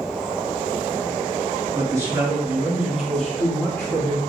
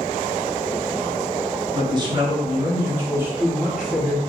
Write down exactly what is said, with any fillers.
But the smell of the lemon was too much for him.